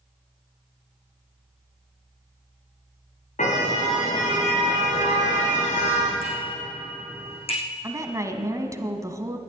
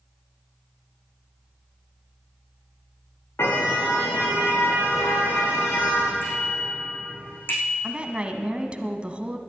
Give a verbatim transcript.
On that night, Mary told the whole